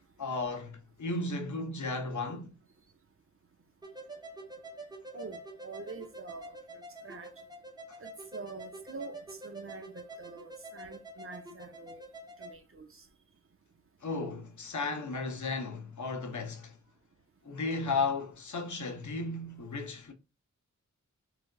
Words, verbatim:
or use a good jarred one. Oh, always uh, from scratch. It's uh, slow experiment with the San Marzano tomatoes. Oh, San Marzano are the best. They have such a deep, rich flavor.